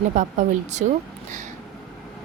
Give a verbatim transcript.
പിന്നെ പപ്പ വിളിച്ചു.